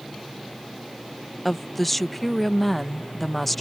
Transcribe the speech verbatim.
of the superior man, the master.